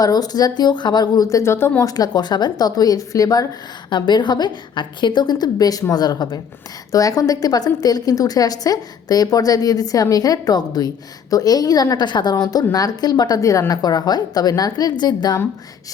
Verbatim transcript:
Roast জাতীয় খাবারগুলোতে যত মশলা কষাবেন তত এর ফ্লেভার বের হবে আর খেতেও কিন্তু বেশ মজার হবে। তো এখন দেখতে পাচ্ছেন তেল কিন্তু উঠে আসছে। তো এই পর্যায়ে দিয়ে দিচ্ছি আমি এখানে টক দই। তো এই রান্নাটা সাধারণত নারকেল বাটা দিয়ে রান্না করা হয়, তবে নারকেলের যে দাম